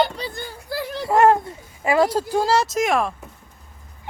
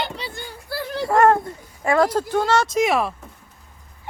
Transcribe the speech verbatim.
Eva tuttuğunu atıyor.